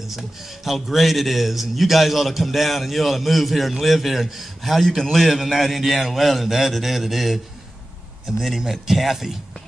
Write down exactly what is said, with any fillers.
and how great it is, and you guys ought to come down and you ought to move here and live here, and how you can live in that Indiana weather, and da da da da da. And then he met Kathy.